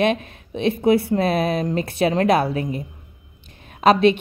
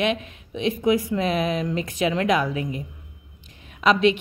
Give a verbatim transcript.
है तो इसको इसमें मिक्सचर में डाल देंगे। अब देखिए